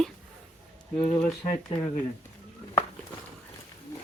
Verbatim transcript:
ষাট টাকা করে।